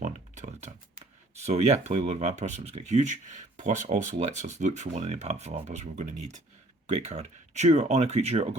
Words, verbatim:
one till the turn. So yeah, play a load of vampires, something's got huge. Plus also lets us look for one of the impact vampires we're going to need. Great card. Chew on a creature.